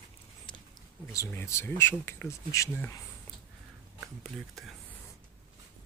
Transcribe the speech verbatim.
Разумеется, вешалки различные, комплекты.